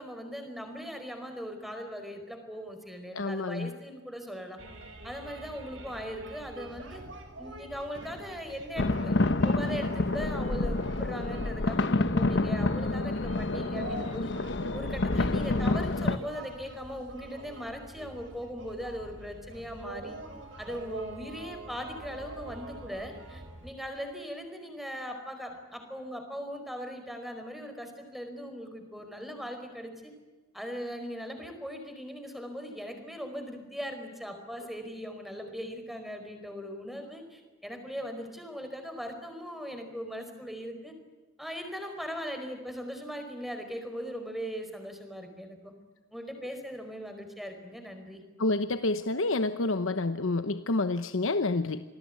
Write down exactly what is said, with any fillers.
நம்ம வந்து நம்மளே அறியாம அந்த ஒரு காதல் வகையத்துல போவோம் சில நேரங்கள்ல. அது ஆமாங்க. வயசுன்னு கூட சொல்லலாம். அத மாரி தான் உங்களுக்கும் ஆயிருக்கு. அத வந்து நீங்க அவங்களுக்காக எந்த இடத்துக்கு போகாத இடத்துக்கு கூட அவங்கள கூப்பிடுறாங்கன்றதுக்காக நீங்க போனீங்க. அவங்களுக்காக நீங்க பண்ணீங்க அப்படின்னும்போது, ஒரு கட்டத்துல நீங்க தவறுன்னு சொல்லும்போது அத கேட்காம உங்ககிட்ட இருந்தே மறைச்சு அவங்க போகும்போது, அது ஒரு பிரச்சனையா மாறி, அது உங்க உயிரையே பாதிக்கிற அளவுக்கு வந்து கூட, நீங்க அதுலருந்து எழுந்து நீங்க அப்பாக்கு அப்போ உங்க அப்பாவும் தவறிட்டாங்க. அந்த மாரி ஒரு கஷ்டத்துல இருந்து உங்களுக்கு இப்போ ஒரு நல்ல வாழ்க்கை கிடைச்சு, அது நீங்க நல்லபடியா போயிட்டுருக்கீங்கன்னு நீங்க சொல்லும்போது, எனக்குமே ரொம்ப திருப்தியா இருந்துச்சு. அப்பா சரி அவங்க நல்லபடியா இருக்காங்க அப்படின்ற ஒரு உணர்வு எனக்குள்ளேயே வந்துருச்சு. உங்களுக்காக வருத்தமும் எனக்கு மனசுக்குள்ள இருக்கு. ஆ இருந்தாலும் பரவால்ல. நீங்க இப்ப சந்தோஷமா இருக்கீங்களே, அத கேட்கும்போது ரொம்பவே சந்தோஷமா இருக்கு எனக்கும். உங்கள்ட்ட பேசினது ரொம்பவே மகிழ்ச்சியா இருக்குங்க. நன்றி. உங்க கிட்ட பேசினது எனக்கும் ரொம்ப நக் ம் மிக்க மகிழ்ச்சிங்க. நன்றி.